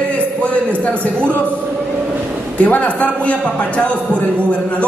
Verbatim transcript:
Ustedes pueden estar seguros que van a estar muy apapachados por el gobernador.